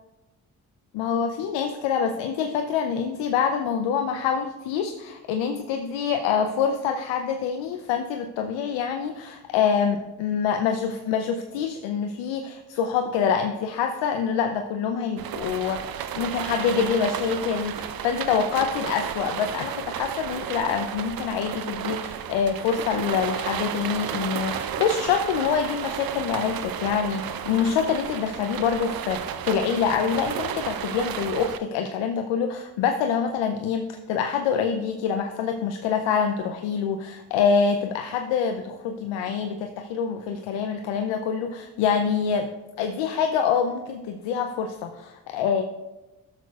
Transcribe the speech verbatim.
ما هو في ناس كده، بس أنتِ الفكرة إن أنتِ بعد الموضوع ما حاولتيش إن أنتِ تدّي آآ فرصة لحد تاني، فأنتِ بالطبيعي يعني آمم ما ما شُف ما شُفتيش إن في صحاب كده، لأ أنتِ حاسة إنه لأ ده كلّهم هيبقوا ممكن حد يجيب لي مشاكل، فأنتِ توقعتِ الأسوأ، بس أنا كنت حاسة إن أنتِ لأ، أنتِ ممكن عادي تدّي آآ فرصة ل لحد تاني، إنه مش شرط إن هو يجيب مشاكل لعيلتِك يعني، ومش شرط إن أنتِ تدخّليه برضه في في العيلة أوي، لأ أنتِ ممكن تاخديها زي أختِك الكلام ده كلّه، بس اللي هو مثلًا إيه، تبقى حد قريب ليكِ لمّا يحصل لِك مشكلة فعلًا تروحي له، آآ تبقى حد بتخرجي معاه، بترتاحي له في الكلام، الكلام ده كلّه، يعني دي حاجة آه ممكن تدّيها فرصة. آآ